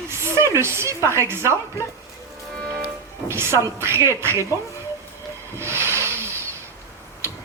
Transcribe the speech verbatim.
Celle-ci, par exemple, qui sent très très bon.